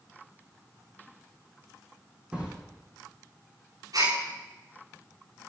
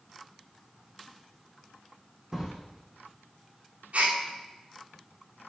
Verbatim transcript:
(no speech)